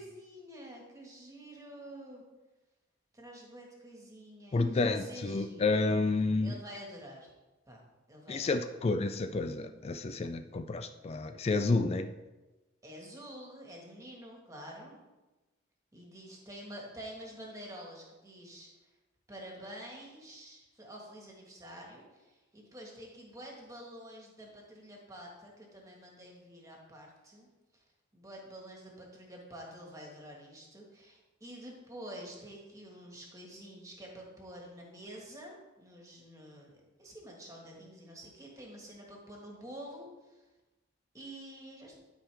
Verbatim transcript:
Que giro! Traz bué de coisinhas. Isso é Portanto, giro. Ele hum, vai adorar. Pá, ele vai isso é de adorar. que cor, essa coisa, essa cena que compraste, pá. Isso é azul, né? É azul, é de menino, claro. E diz, tem, uma, tem umas bandeirolas que diz parabéns ao feliz aniversário. E depois tem aqui bué de balões da Patrulha Pata, que eu também mandei vir à parte. Bué de balões da Patrulha Pata, ele vai adorar isto. E depois tem aqui uns coisinhos que é para pôr na mesa, nos, no, em cima dos salgadinhos e não sei o quê. Tem uma cena para pôr no bolo e já está.